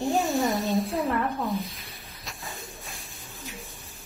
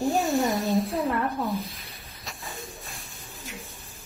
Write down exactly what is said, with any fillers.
用的免治马桶。